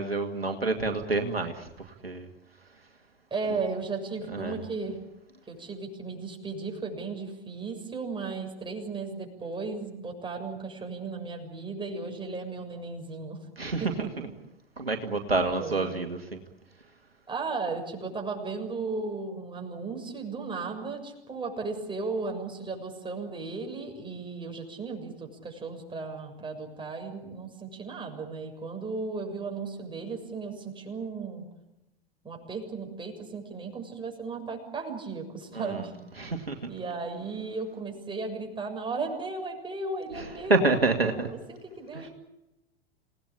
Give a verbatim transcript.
Mas eu não pretendo ter mais, porque. É, eu já tive uma É. que, que eu tive que me despedir, foi bem difícil, mas três meses depois botaram um cachorrinho na minha vida e hoje ele é meu nenenzinho. Como é que botaram na sua Foi. vida, assim? Ah, tipo, eu tava vendo um anúncio e do nada, tipo, apareceu o anúncio de adoção dele e eu já tinha visto outros cachorros pra para adotar e não senti nada, né? E quando eu vi o anúncio dele, assim, eu senti um, um aperto no peito, assim, que nem como se eu estivesse num ataque cardíaco, Hum. sabe? E aí eu comecei a gritar na hora, é meu, é meu, ele é meu. E eu não sei o que que deu.